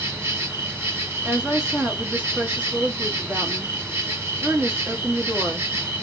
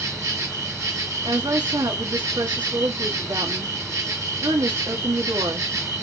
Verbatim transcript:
As I sat with this precious little book about me, Ernest opened the door.